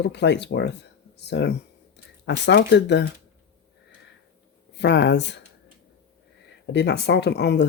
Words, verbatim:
little plate's worth. So I salted the fries. I did not salt them on the